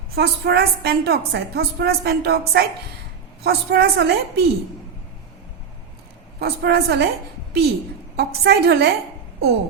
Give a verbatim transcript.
phosphorus পেন্টঅক্সাইড phosphorus পেন্টঅক্সাইড phosphorus হলে P phosphorus হলে P oxide হলে ও